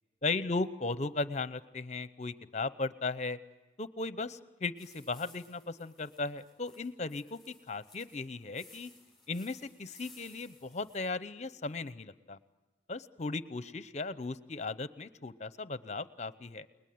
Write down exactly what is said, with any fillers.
कई लोग पौधों का ध्यान रखते हैं, कोई किताब पढ़ता है, तो कोई बस खिड़की से बाहर देखना पसंद करता है। तो इन तरीकों की खासियत यही है कि इनमें से किसी के लिए बहुत तैयारी या समय नहीं लगता। बस थोड़ी कोशिश या रोज की आदत में छोटा सा बदलाव काफी है।